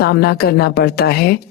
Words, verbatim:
सामना करना पड़ता है।